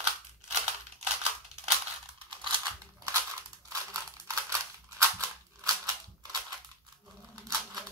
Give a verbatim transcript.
(no speech)